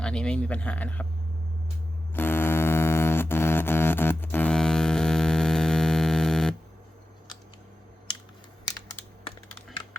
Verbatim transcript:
อันนี้ไม่มีปัญหานะครับ